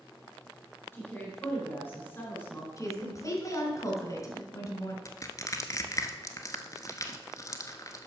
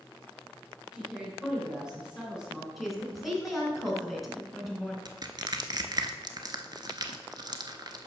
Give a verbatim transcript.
She carried photographs of several small... She is completely uncultivated. Going to more...